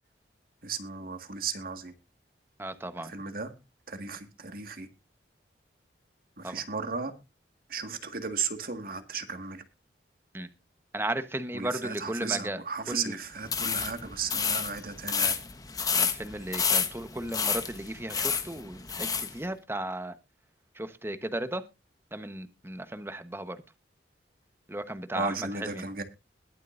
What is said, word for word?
اسمه فول الصين العظيم. اه طبعا. الفيلم ده تاريخي تاريخي. طبعا. مفيش مرة شفته كده بالصدفة وما قعدتش أكمله. مم. انا عارف فيلم ايه برضو اللي والإفيهات كل ما حافظها جاء وحافظ كل الإفيهات كل حاجة، بس أنا بعيدها تاني يعني. انا الفيلم اللي كان طول كل المرات اللي جه فيها شفته وضحكت فيها بتاع، شفت كده رضا، ده من من الافلام اللي بحبها برضو، اللي هو كان بتاع اه احمد الفيلم ده حلمي. كان جامد.